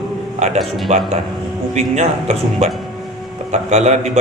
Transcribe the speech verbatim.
ada sumbatan, kupingnya tersumbat. Tatkala di